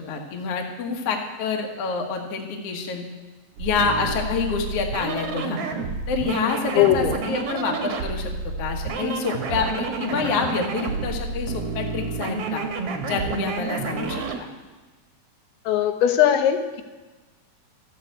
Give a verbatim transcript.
शकतात किंवा two factor अ, authentication या अशा काही गोष्टी आता आल्यात बघा. तर ह्या सगळ्याचा असा हो. काही आपण वापर करू शकतो का? अशा काही सोप्या किंवा या व्यतिरिक्त अशा काही सोप्या ट्रिक्स आहेत का, ज्या तुम्ही आम्हाला सांगू शकता? अ, कसं आहे, की